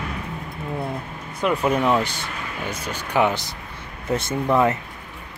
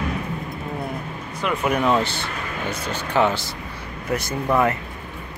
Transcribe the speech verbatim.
Oh, sorry for the noise. It's just cars passing by.